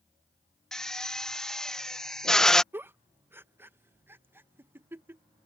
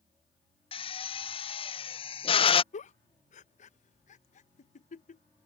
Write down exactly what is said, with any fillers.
(no speech)